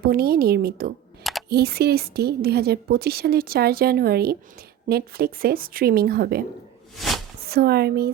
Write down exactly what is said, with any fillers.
নিয়ে নির্মিত। এই সিরিজটি দুই হাজার পঁচিশ সালের চার জানুয়ারি নেটফ্লিক্সে স্ট্রিমিং হবে। So army